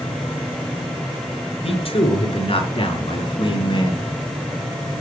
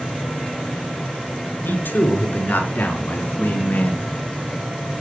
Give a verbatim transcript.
He too had been knocked down by the fleeing man.